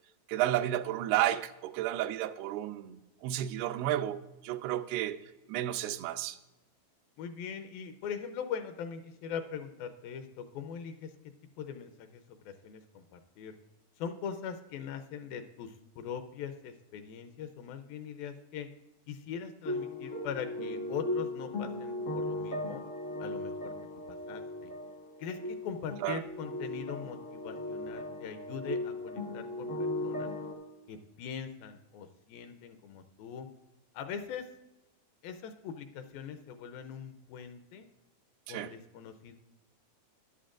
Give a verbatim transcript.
que dan la vida por un like o que dan la vida por un, un seguidor nuevo. Yo creo que menos es más. Muy bien. Y, por ejemplo, bueno, también quisiera preguntarte esto, ¿cómo eliges qué tipo de mensajes o creaciones compartir? ¿Son cosas que nacen de tus propias experiencias o más bien ideas que quisieras transmitir para que otros no pasen por lo mismo, a lo mejor que tú pasaste? ¿Crees que compartir Claro. contenido motivacional te ayude a conectar con personas que piensan o sienten como tú? A veces esas publicaciones se vuelven un puente Sí. con desconocidos.